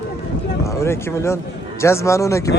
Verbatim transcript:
o'n ikki million, jazmani o'n ikki million.